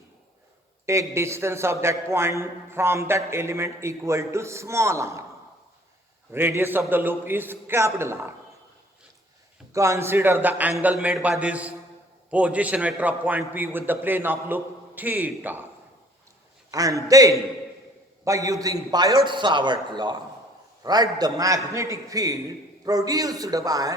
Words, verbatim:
take distance of that point from that element equal to small r. Radius of the loop is capital R. Consider the angle made by this position vector of point P with the plane of loop theta. And then, by using Biot-Savart law, write the magnetic field produced by